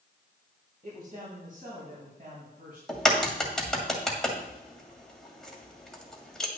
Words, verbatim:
It was down in the cellar that we found the first